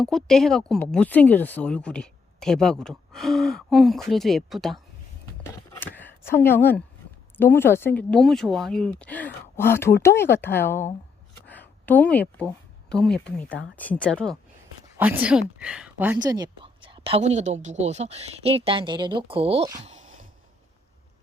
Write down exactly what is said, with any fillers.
꽃대 해갖고 막 못생겨졌어 얼굴이. 대박으로. 어 그래도 예쁘다. 성형은 너무 잘생겨. 너무 좋아. 와 돌덩이 같아요. 너무 예뻐. 너무 예쁩니다. 진짜로 완전 완전 예뻐. 자, 바구니가 너무 무거워서 일단 내려놓고